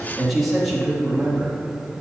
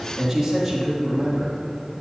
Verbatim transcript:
And she said she couldn't remember.